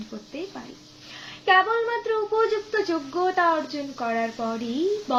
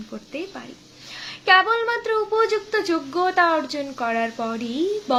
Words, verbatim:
করতেই পারি। কেবলমাত্র উপযুক্ত যোগ্যতা অর্জন করার পরই